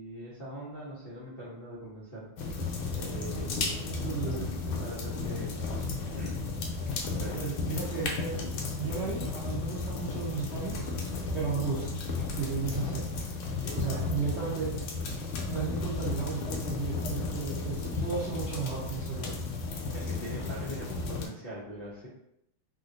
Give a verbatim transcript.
Y esa onda, no sé, no me terminó de convencer. Entonces, la verdad que... Digo que yo a mí me gusta mucho los españoles, pero me gusta. O sea, mientras de... Las mismas predicamos como no hace mucho más. Es que tiene también un potencial, pero así.